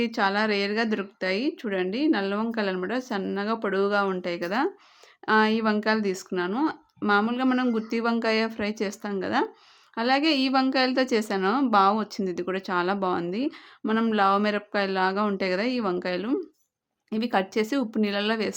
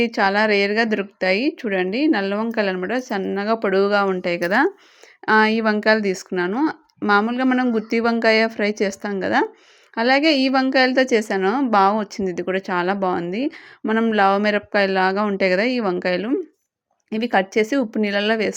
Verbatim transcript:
ఇవి చాలా రేర్‌గా దొరుకుతాయి. చూడండి నల్ల వంకాయలనమాట. సన్నగా పొడవుగా ఉంటాయి కదా! ఆహ్, ఈ వంకాయలు తీసుకున్నాను. మామూలుగా మనం గుత్తి వంకాయ ఫ్రై చేస్తాం కదా! అలాగే ఈ వంకాయలతో చేశాను. బాగా వచ్చింది. ఇది కూడా చాలా బాగుంది. మనం లావు మిరపకాయలాగా ఉంటాయి కదా ఈ వంకాయలు. ఇవి కట్ చేసి ఉప్పు నీళ్ళల్లో వేసి